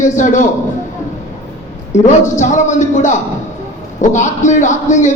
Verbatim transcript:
చేశాడో ఈరోజు చాలా మంది కూడా ఒక ఆత్మీయుడు ఆత్మీయంగా